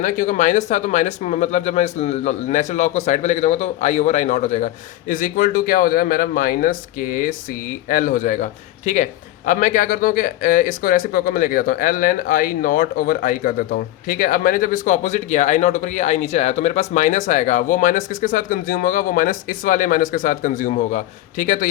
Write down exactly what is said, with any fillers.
ना, क्योंकि माइनस था तो माइनस मतलब जब मैं इस नेचुरल लॉग को साइड पे लेके जाऊँगा तो आई ओवर आई नॉट हो जाएगा, इज इक्वल टू क्या हो जाएगा मेरा माइनस के सी एल हो जाएगा। ठीक है, अब मैं क्या करता हूँ कि इसको रेसिप्रोकल में लेके जाता हूँ, L N I not over आई कर देता हूँ। ठीक है, अब मैंने जब इसको ऑपोजिट किया, आई नॉट ऊपर किया आई नीचे आया, तो मेरे पास माइनस आएगा, वो माइनस किसके साथ कंज्यूम होगा, वो माइनस इस वाले माइनस के साथ कंज्यूम होगा। ठीक है, तो